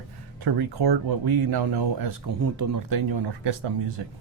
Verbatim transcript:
to record what we now know as Conjunto Norteño and Orquesta music.